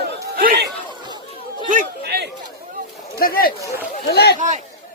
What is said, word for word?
Hey! Hey! Hey!